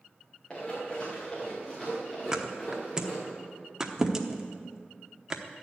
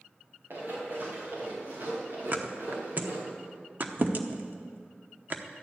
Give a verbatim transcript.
(no speech)